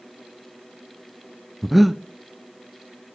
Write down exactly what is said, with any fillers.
(no speech)